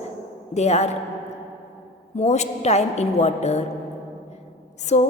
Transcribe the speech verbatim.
they are most time in water. So